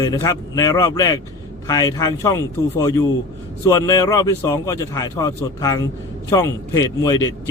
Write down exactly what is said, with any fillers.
เลยนะครับในรอบแรกถ่ายทางช่อง ทู โฟร์ ยู ส่วนในรอบที่สองก็จะถ่ายทอดสดทางช่องเพจมวยเด็ด